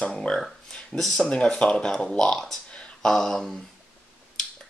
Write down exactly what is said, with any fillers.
somewhere. And this is something I've thought about a lot. Um,